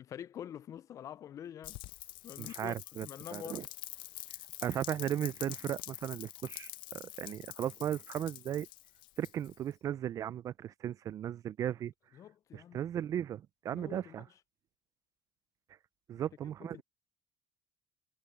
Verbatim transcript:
الفريق كله في نص ملعبهم ليه يعني؟ مش عارف بجد منام ورا. انا مش عارف احنا ليه مش زي الفرق مثلا اللي تخش آه، يعني خلاص ناقص خمس دقايق تركن الاتوبيس، نزل يا عم بقى كريستنسن، نزل جافي، بالظبط يا مش عم، تنزل ليفا يا عم، فوت دافع. الماتش. بالظبط، هم فكره خمس.